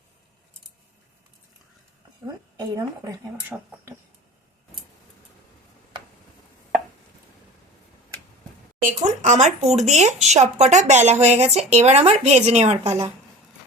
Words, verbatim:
এইরকম করে নেব সবকটা। দেখুন আমার পুর দিয়ে সবকটা বেলা হয়ে গেছে, এবার আমার ভেজে নেওয়ার পালা।